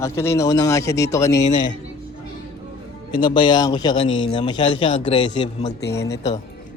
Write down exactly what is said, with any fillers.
Actually, nauna nga siya dito kanina eh. Pinabayaan ko siya kanina. Masyado siyang aggressive magtingin ito.